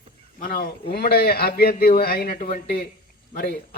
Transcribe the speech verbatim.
మన ఉమ్మడి అభ్యర్థి అయినటువంటి మరి